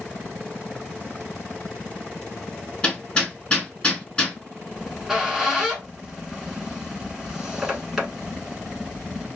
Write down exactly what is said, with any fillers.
(no speech)